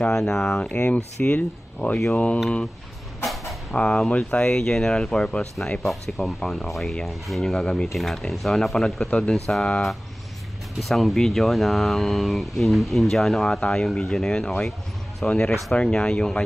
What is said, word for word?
ng M-Seal o yung uh, multi-general purpose na epoxy compound. Okay, yan. Yan yung gagamitin natin. So, napanood ko to dun sa isang video ng in Indiano ata yung video na yun. Okay. So, ni-restore niya yung